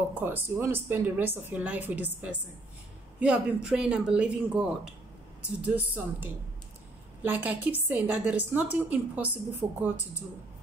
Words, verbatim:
Of course, you want to spend the rest of your life with this person. You have been praying and believing God to do something. Like I keep saying, that there is nothing impossible for God to do.